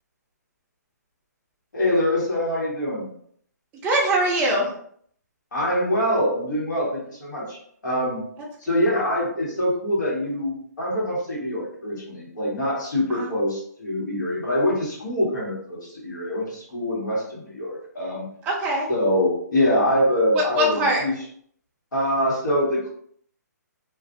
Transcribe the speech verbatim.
Hey Larissa, how are you doing? Good, how are you? I'm well. I'm doing well. Thank you so much. Um, That's so yeah, I it's so cool that you I'm from upstate New York originally, like not super uh, close to Erie, but I went to school kind of close to Erie. I went to school in Western New York. Um, okay. so yeah, I have a What I what have a part? huge uh so the